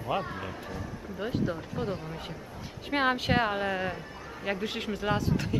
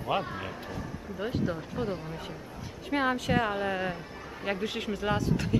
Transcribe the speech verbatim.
Ładnie tu. Dość, dość. Podoba mi się. Śmiałam się, ale jak wyszliśmy z lasu, to